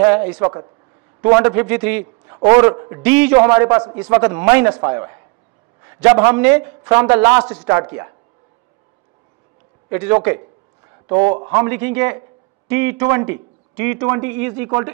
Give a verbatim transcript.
है इस वक्त टू हंड्रेड फिफ्टी थ्री, और डी जो हमारे पास इस वक्त माइनस फाइव है जब हमने फ्रॉम द लास्ट स्टार्ट किया। It is okay. तो हम लिखेंगे T twenty, T twenty is equal to